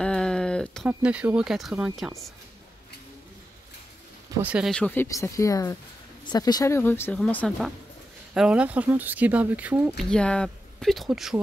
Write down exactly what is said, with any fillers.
euh, trente-neuf euros quatre-vingt-quinze pour se réchauffer, puis ça fait, euh, ça fait chaleureux, c'est vraiment sympa. Alors là franchement tout ce qui est barbecue, il n'y a plus trop de choix.